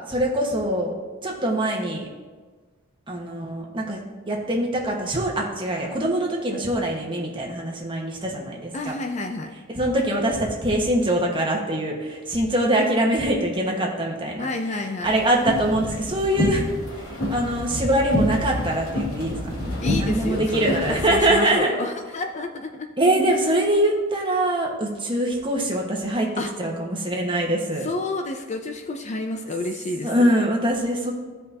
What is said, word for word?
それこそちょっと前にあのなんかやってみたかった将あ違うや子供の時の将来の夢みたいな話前にしたじゃないですか。はいはいはい、その時私たち低身長だからっていう身長で諦めないといけなかったみたいな、はいはいはい、あれがあったと思うんですけど、そういうあの縛りもなかったらって言っていいですか？いいですよ。できるならえー、でもそれで言ったら宇宙飛行士私入ってきちゃうかもしれないです。そうですか。宇宙飛行士入りますか？嬉しいです、ね、うん、私そ